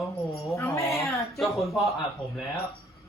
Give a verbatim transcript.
โอ้โหน้องแม่ก็คุณพ่ออาบผมแล้ว